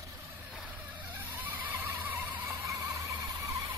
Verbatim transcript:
(no speech)